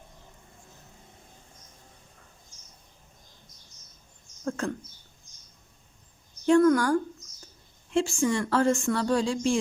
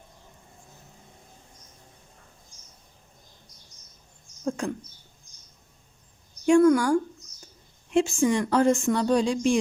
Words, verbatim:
Bakın. Yanına hepsinin arasına böyle bir